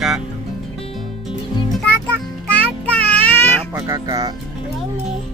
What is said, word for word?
Kak. Kakak, kakak. Kenapa kakak? Ini.